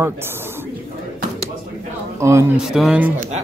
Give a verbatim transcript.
Eine Stunde.